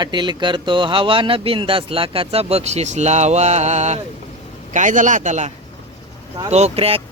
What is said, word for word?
पाटील करतो हवा न बिंदास लाखाचा बक्षीस लावा. काय झाला हाताला तो क्रॅक